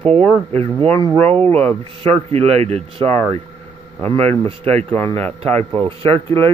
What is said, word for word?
Four is one roll of circulated, sorry, I made a mistake on that typo, circulated